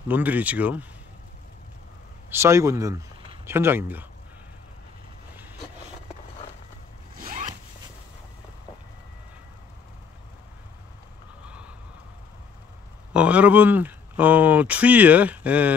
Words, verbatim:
논들이 지금 쌓이고 있는 현장입니다. 어, 여러분 어, 추위에 에,